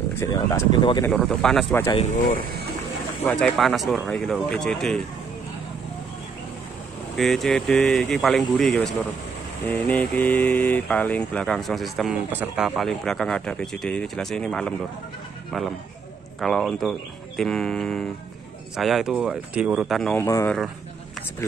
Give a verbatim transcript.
Ya tak sepintu kene lho rada panas cuacae lur. Cuacae panas lur iki lho B C D. B C D iki paling mburi guys lur. Ini iki paling belakang sound system peserta paling belakang ada B C D. Ini jelas ini malam lur. Malam. Kalau untuk tim saya itu di urutan nomor sebelas.